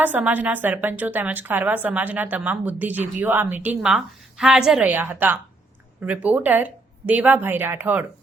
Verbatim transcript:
સમાજના સરપંચો તેમજ ખારવા સમાજના તમામ બુદ્ધિજીવીઓ આ મીટિંગમાં હાજર રહ્યા હતા. રિપોર્ટર દેવાભાઈ રાઠોડ.